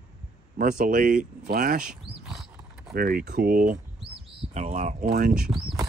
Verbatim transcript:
Mirtha Late flash. Very cool. Got a lot of orange.